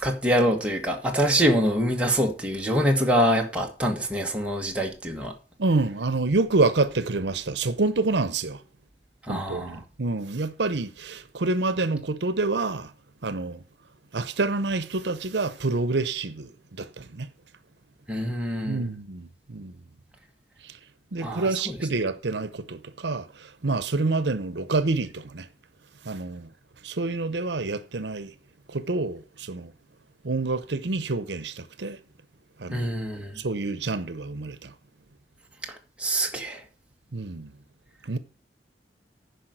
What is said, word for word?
買ってやろうというか、新しいものを生み出そうっていう情熱がやっぱあったんですね、その時代っていうのは。うん、あの、よく分かってくれました。そこのとこなんですよ。あうん、やっぱり、これまでのことでは、あの、飽き足らない人たちがプログレッシブだったのね。うーん。うんで、クラシックでやってないこととか、まあ、それまでのロカビリーとかね、あの、そういうのではやってないことを、その、音楽的に表現したくて、あのうんそういうジャンルが生まれた。すげえ。うん。